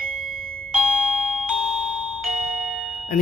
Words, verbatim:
(no speech)